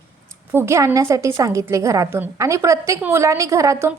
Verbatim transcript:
फुगे आणण्यासाठी सांगितले घरातून आणि प्रत्येक मुलांनी घरातून